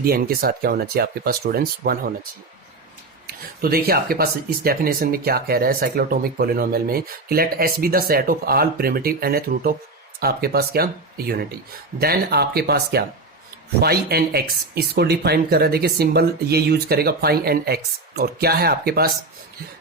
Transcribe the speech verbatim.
N के साथ क्या होना चाहिए, आपके पास स्टूडेंट्स वन होना चाहिए। तो देखिए आपके पास इस डेफिनेशन में क्या कह रहा है साइक्लोटोमिक पॉलिनोमियल में कि late S be the set of all primitive nth root of आपके पास क्या यूनिटी, देन आपके पास क्या फाइव एन एक्स, इसको डिफाइन कर रहा है, देखिए सिंबल ये यूज करेगा फाइव एन एक्स, और क्या है आपके पास